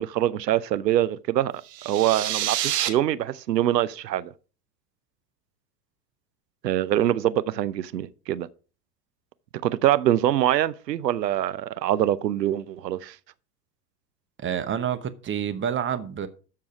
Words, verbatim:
بيخرّج مشاعر سلبية غير كده، هو أنا ما لعبتش يومي باحس إن يومي ناقص فيه حاجة، آآ غير إنه بيضبّط مثلًا جسمي كده. أنت كنت بتلعب بنظام معيّن فيه والّا عضلة كل يوم وخلاص؟ آه، انا كنت بلعب